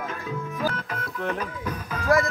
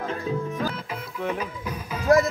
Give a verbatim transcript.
Xuôi lên.